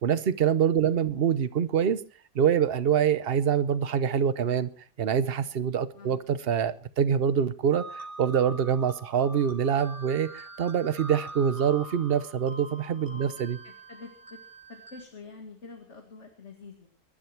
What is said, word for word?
ونفس الكلام برضه لمّا مودي يكون كويس، اللي هو إيه، بابقى اللي هو إيه، عايز أعمل برضه حاجة حلوة كمان، يعني عايز أحسِّن مودي أكتر إمم. وأكتر، فباتجه برضه للكورة وأبدأ برضه أجمّع صحابي ونلعب وإيه، طبعًا بقى يبقى في ضحك وهزار وفي منافسة برضه، فباحب المنافسة دي. بت بت بتفرفشوا يعني كده وبتقضّوا وقت لذيذ يعني.